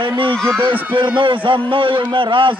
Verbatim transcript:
Мігі десь пірнув за мною не раз.